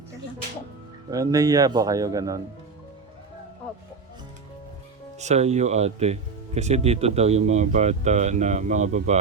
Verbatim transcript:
Uh, nahiya ba kayo ganon? Opo. Sa iyo ate, kasi dito daw yung mga bata na mga babae.